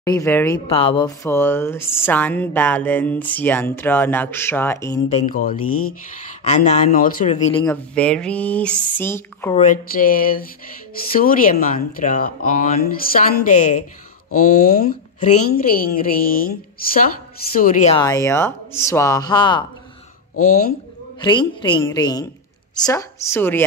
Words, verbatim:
Very, very powerful sun balance yantra naksha in Bengali, and I'm also revealing a very secretive Surya mantra on Sunday. Om ring ring ring sa Suryaya swaha. Om ring ring ring sa Surya